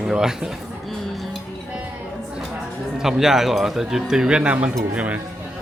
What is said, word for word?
เลยวะทำยากกว่าแต่จุดตีเวียดนามมันถูกใช่ไหม